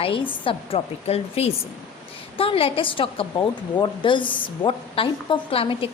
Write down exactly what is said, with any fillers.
subtropical region. Now let us talk about what does what type of climatic